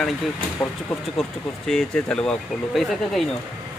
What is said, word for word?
ആണെങ്കിൽ കുറച്ച് കുറച്ച് കുറച്ച് കുറച്ചേ ചിലവാക്കുള്ളൂ. പൈസ ഒക്കെ കഴിഞ്ഞോ?